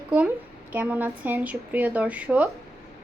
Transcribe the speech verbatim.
কেমন আছেন সুপ্রিয় দর্শক?